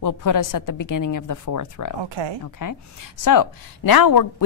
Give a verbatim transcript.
will put us at the beginning of the fourth row. Okay. Okay. So now we're